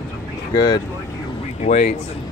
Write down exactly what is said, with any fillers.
Good. Weights.